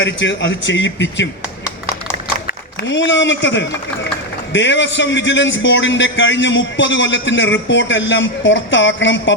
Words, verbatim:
അത് ചെയ്യിപ്പിക്കും. മൂന്നാമത്തത്, ദേവസ്വം വിജിലൻസ് ബോർഡിന്റെ കഴിഞ്ഞ മുപ്പത് കൊല്ലത്തിന്റെ റിപ്പോർട്ട് എല്ലാം പുറത്താക്കണം.